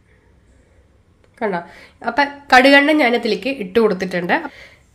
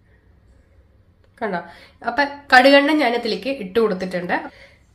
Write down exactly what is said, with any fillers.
കണ്ടോ? അപ്പൊ കടുകെണ്ണ ഞാൻ ഇതിലേക്ക് ഇട്ട് കൊടുത്തിട്ടുണ്ട്.